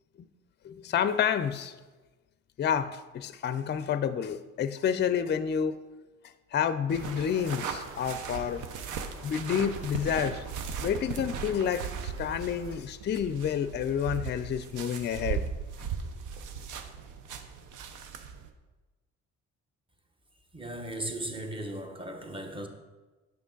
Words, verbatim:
Sometimes, yeah, it's uncomfortable, especially when you have big dreams of or big deep desires. Waiting can feel like standing still while everyone else is moving ahead. Yeah, as you said, is what correct. Like uh,